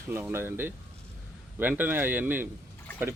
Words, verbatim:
ఉన్నాయండి. వెంటనే అవన్నీ పడి